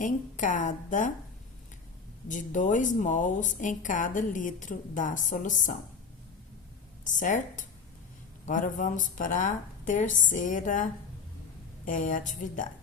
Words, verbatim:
em cada, de dois mols em cada litro da solução, certo? Agora, vamos para a terceira é, atividade.